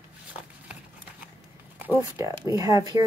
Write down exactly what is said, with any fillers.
Oofda. We have here